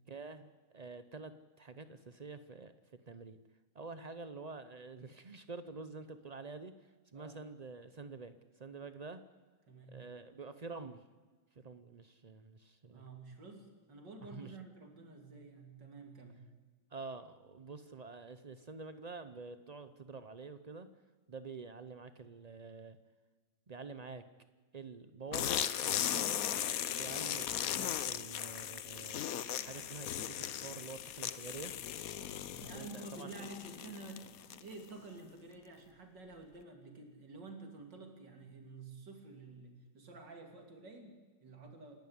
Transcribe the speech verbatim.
كثلاث حاجات اساسيه في في التمرين. اول حاجه اللي هو آه، شكاره الرز اللي انت بتقول عليها دي اسمها اه ساند ساند باك. ساند باك ده تمام. آه، بيبقى فيه رمل، في رمل مش مش اه مش رز، انا بقول برضه مش نعمة ربنا ازاي يعني. تمام كمان. اه بص بقى، الساند باك ده بتقعد تضرب عليه وكده، ده بيعلي معاك ال بيعلي معاك الباور، بيعلي ال- حاجه اسمها الباور اللي هو الطاقه الانفجاريه. يعني انت انت طبعا بالله عليك استنى، ايه الطاقة الانفجارية دي؟ عشان حد قالها قدامي قبل كده، اللي هو انت تنطلق يعني من الصفر لل- لسرعة عالية في وقت قليل، العضلة